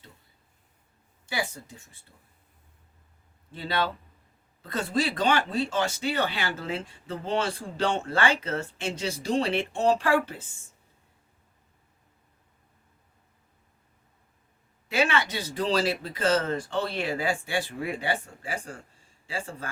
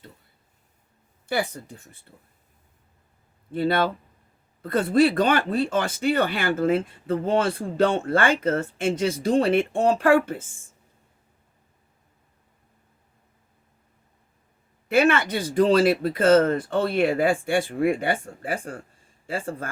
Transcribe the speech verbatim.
story. That's a different story. You know? Because we're going, we are still handling the ones who don't like us and just doing it on purpose. They're not just doing it because, oh yeah, that's that's real. That's a that's a that's a